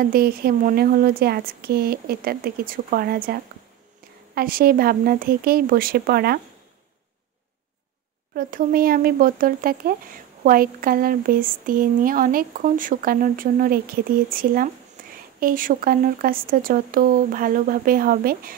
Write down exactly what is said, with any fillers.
দেখে মনে হলো যে আজকে এটাতে কিছু করা যাক, আর সেই ভাবনা থেকেই বসে পড়া। প্রথমেই আমি বোতলটাকে হোয়াইট কালার বেস দিয়ে নিয়ে অনেকক্ষণ শুকানোর জন্য রেখে দিয়েছিলাম। এই শুকানোর কাজটা যত ভালোভাবে হবে